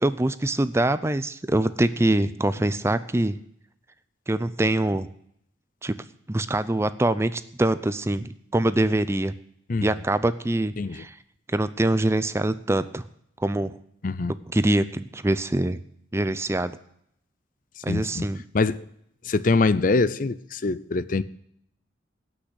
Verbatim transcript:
eu busco estudar, mas eu vou ter que confessar que, que eu não tenho, tipo, buscado atualmente tanto assim como eu deveria. E Uhum, acaba que, entendi. que eu não tenho gerenciado tanto como eu Uhum, queria que tivesse gerenciado. Mas sim, sim. assim, Mas você tem uma ideia assim do que você pretende?